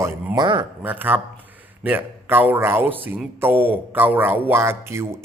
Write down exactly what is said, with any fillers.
ร่อยมากนะครับเนี่ยเกาเหลาสิงโตเกาเหลาวากิว